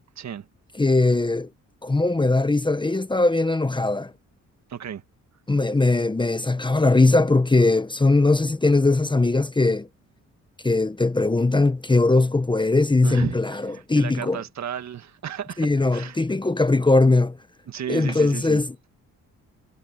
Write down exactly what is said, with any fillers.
Sí, que cómo me da risa. Ella estaba bien enojada. ok. Me, me, me sacaba la risa porque son, no sé si tienes de esas amigas que, que te preguntan qué horóscopo eres y dicen, claro, Y la carta típico. astral. Sí, no, típico Capricornio. Sí, sí, sí, sí, sí. Entonces,